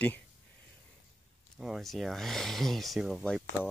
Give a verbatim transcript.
fifty. Oh, yeah, you see the light fell